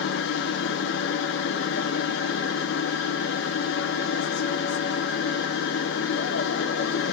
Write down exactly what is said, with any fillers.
(no speech)